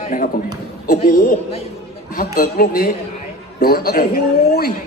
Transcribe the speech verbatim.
นะครับผมโอ้โหพักเอิกลูกนี้โดนโอ้โห